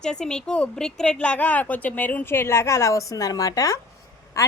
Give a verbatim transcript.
వచ్చేసి మీకు brick red లాగా కొంచెం మెరూన్ షేడ్ లాగా అలా వస్తుంది అనమాట.